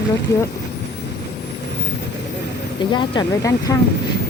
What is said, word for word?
รถเยอะแต่ย่าจอดไว้ด้านข้าง